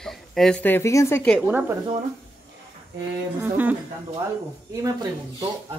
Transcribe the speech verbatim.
Este, fíjense que una persona eh, me estaba uh-huh. comentando algo y me preguntó